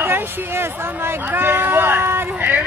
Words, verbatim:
There she is. Oh my God.